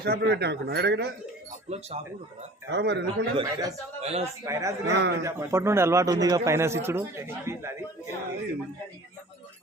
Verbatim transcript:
Shop పెట్టా అనుకున్నా మరి అప్పటి నుండి అలవాటు ఉందిగా ఫైనాన్స్ ఇచ్చుడు.